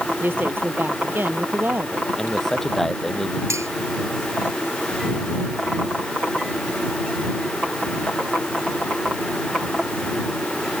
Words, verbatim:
The estates were back again with the Wilders. And with such a diet they may be.